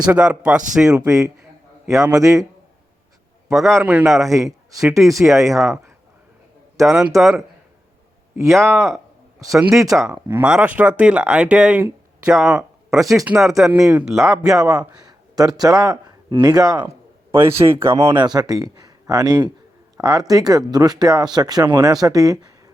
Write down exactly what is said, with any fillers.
वीस हजार पाचशे रुपये यामध्ये पगार मिळणार आहे, सी टी सी आहे हा. त्यानंतर या संधीचा महाराष्ट्रातील आय टी आयच्या प्रशिक्षणार्थ्यांनी लाभ घ्यावा. तर चला निघा पैसे कमावण्यासाठी आणि आर्थिकदृष्ट्या सक्षम होण्यासाठी.